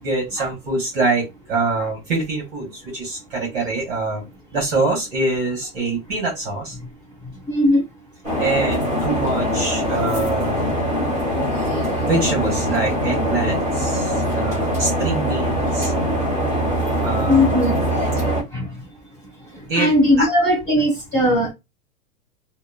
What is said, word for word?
get some foods like um, Filipino foods, which is kare-kare. Uh, the sauce is a peanut sauce Mm-hmm. and too much um, vegetables like eggplants, uh, string beans. Um, Mm-hmm. That's right. it And did you ever taste uh,